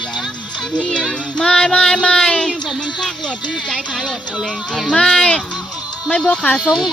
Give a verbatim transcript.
ไม่ไม่ไม่ผมมันฟากหลอดที่ใจขาหลอดเอาเลยไม่ไม่บวกขาทรง